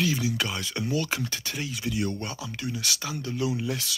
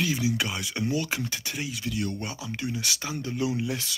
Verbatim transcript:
Good evening guys, and welcome to today's video where I'm doing a standalone lesson